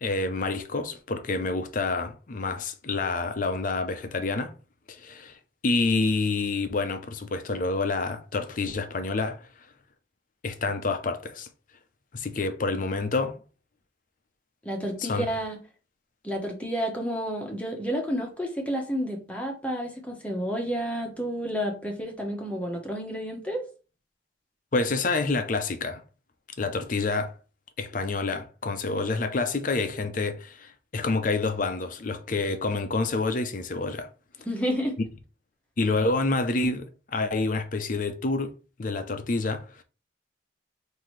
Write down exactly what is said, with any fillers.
eh, mariscos, porque me gusta más la, la onda vegetariana. Y bueno, por supuesto, luego la tortilla española está en todas partes. Así que por el momento La son... tortilla, la tortilla como yo, yo la conozco y sé que la hacen de papa, a veces con cebolla. ¿Tú la prefieres también como con otros ingredientes? Pues esa es la clásica. La tortilla española con cebolla es la clásica y hay gente, es como que hay dos bandos, los que comen con cebolla y sin cebolla. Y, y luego en Madrid hay una especie de tour de la tortilla